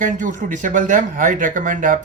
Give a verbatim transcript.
can choose to disable them. I'd recommend app